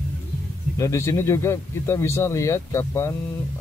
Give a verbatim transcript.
Dan di sini juga kita bisa lihat kapan